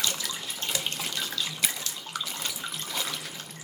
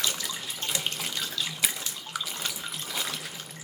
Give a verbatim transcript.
(no speech)